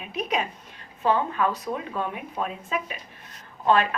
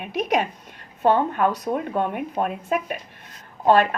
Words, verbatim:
ठीक है, firm, house hold, government, foreign sector. और